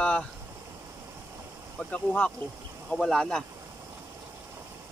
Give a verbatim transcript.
uh, pagkakuha ko, nakawala na.